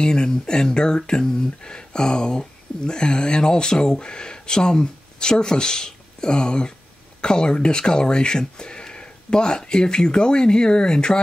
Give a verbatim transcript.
and, and dirt and uh, and also some surface uh, color discoloration. But if you go in here and try